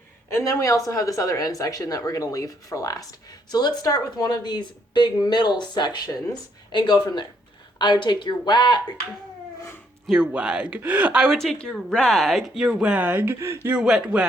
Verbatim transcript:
And then we also have this other end section that we're going to leave for last. So let's start with one of these big middle sections and go from there. I would take your wag, your wag. I would take your rag, your wag, your wet wag.